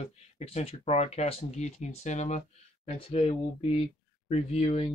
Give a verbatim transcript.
Eccentric Broadcasting Guillotine Cinema, and today we'll be reviewing